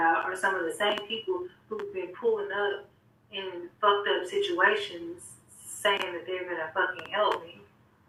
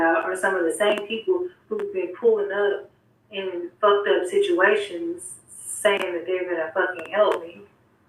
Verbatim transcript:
are some of the same people who've been pulling up in fucked up situations saying that they're going to fucking help me.